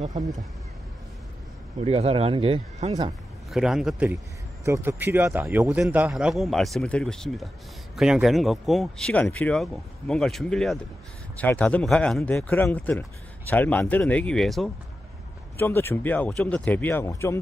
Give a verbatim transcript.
생각합니다. 우리가 살아가는 게 항상 그러한 것들이 더욱더 필요하다, 요구된다 라고 말씀을 드리고 싶습니다. 그냥 되는 거 없고 시간이 필요하고 뭔가를 준비를 해야 되고 잘 다듬어 가야 하는데, 그러한 것들을 잘 만들어내기 위해서 좀 더 준비하고 좀 더 대비하고 좀